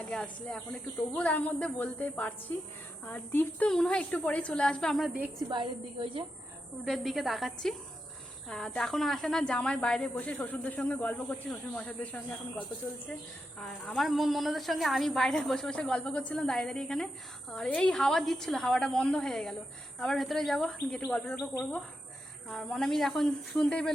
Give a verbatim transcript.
আগে আসলে এখন একটু তবুও তার মধ্যে বলতে পারছি। আর দীপ তো মনে হয় একটু পরেই চলে আসবে, আমরা দেখছি বাইরের দিকে, ওই যে রোডের দিকে তাকাচ্ছি। তো এখনও আসে না, জামাই বাইরে বসে শ্বশুরদের সঙ্গে গল্প করছে, শ্বশুর মশাইদের সঙ্গে এখন গল্প চলছে। আর আমার মন মনদের সঙ্গে আমি বাইরে বসে বসে গল্প করছিলাম দাঁড়িয়ে দাঁড়িয়ে এখানে। আর এই হাওয়া দিচ্ছিলো, হাওয়াটা বন্ধ হয়ে গেল, আবার ভেতরে যাবো, গিয়ে একটু গল্প টল্প করবো। আর মনামির এখন শুনতেই পেল